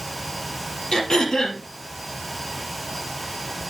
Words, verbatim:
(no speech)